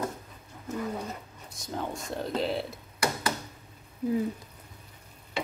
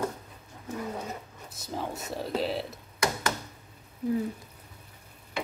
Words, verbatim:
Mm, smells so good. Mm.